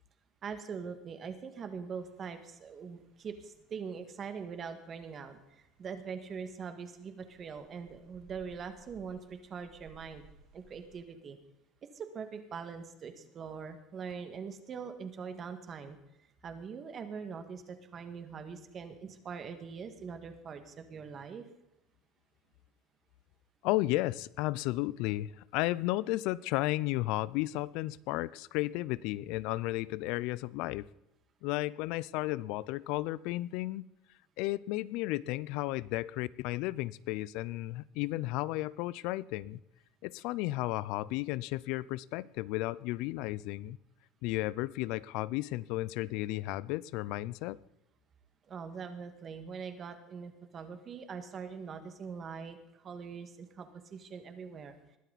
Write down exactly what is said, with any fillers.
Absolutely. I think having both types uh, keeps things exciting without burning out. The adventurous hobbies give a thrill, and the relaxing ones recharge your mind and creativity. It's the perfect balance to explore, learn, and still enjoy downtime. Have you ever noticed that trying new hobbies can inspire ideas in other parts of your life? Oh, yes, absolutely. I've noticed that trying new hobbies often sparks creativity in unrelated areas of life. Like when I started watercolor painting, it made me rethink how I decorate my living space and even how I approach writing. It's funny how a hobby can shift your perspective without you realizing. Do you ever feel like hobbies influence your daily habits or mindset? Oh, definitely. When I got into photography, I started noticing light, colors, and composition everywhere.